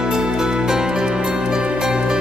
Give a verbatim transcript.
(no speech)